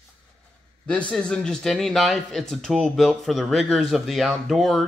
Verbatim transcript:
This isn't just any knife, it's a tool built for the rigors of the outdoors.